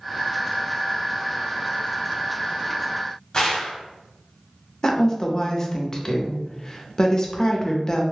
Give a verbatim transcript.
That was the wise thing to do, but his pride rebelled.